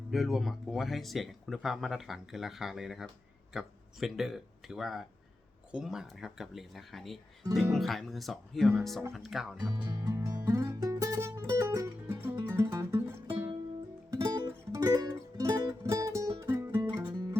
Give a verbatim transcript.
โดยรวมอ่ะผมว่าให้เสียงคุณภาพมาตรฐานเกินราคาเลยนะครับกับ Fender ถือว่าคุ้มมากนะครับกับเลนราคานี้ซึ่งผมขายมือสองที่ประมาณ สองพันเก้าร้อย นะครับ